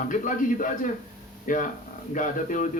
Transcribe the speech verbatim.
Bangkit lagi gitu aja. Ya nggak ada teori-teori